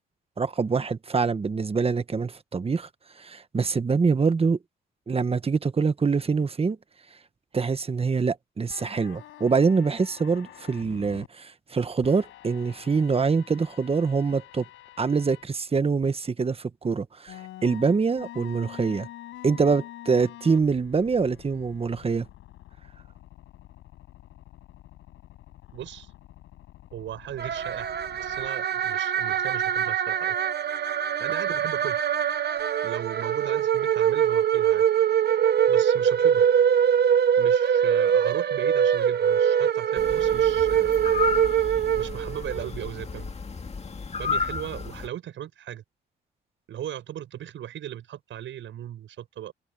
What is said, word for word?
رقم واحد فعلًا بالنسبة لي أنا كمان في الطبيخ، بس البامية برضه لمّا تيجي تاكلها كل فين وفين، تحس إن هي لأ، لسه حلوة. وبعدين أنا باحس برضه في ال في الخضار إن في نوعين كده خضار هم الtop، عاملة زي كريستيانو وميسي كده في الكورة، البامية والملوخية. أنت بقى بت team البامية والّا team الملوخية؟ بُص، هو حاجة غير شائعة، بس أنا مش الملوخية مش باحبها الصراحة أوي، يعني عادي باحب آكلها، لو موجودة عندي في البيت هاعملها وآكلها عادي، بس مش هاطلبها، مش هاروح بعيد عشان أجيبها، مش هادفع فيها فلوس، مش مش محببة إلى قلبي أوي زي البامية. البامية حلوة وحلاوتها كمان في حاجة، اللي هو يعتبر الطبيخ الوحيد اللي بيتحط عليه ليمون وشطة بقى.